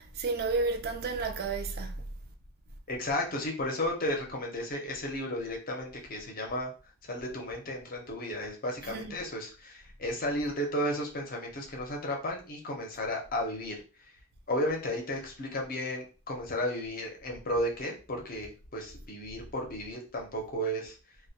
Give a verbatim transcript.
Sí, no vivir tanto en la cabeza. Exacto, sí, por eso te recomendé ese, ese libro directamente que se llama Sal de tu mente, entra en tu vida. Es básicamente eso, es, es salir de todos esos pensamientos que nos atrapan y comenzar a, a vivir. Obviamente ahí te explican bien comenzar a vivir en pro de qué, porque pues vivir por vivir tampoco es